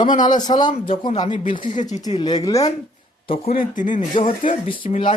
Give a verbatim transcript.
সুলাইমান আলাইহিস সালাম যখন রানী বিলকিসকে চিঠি লিখলেন তখনই তিনি নিজে হতে বিসমিল্লাহ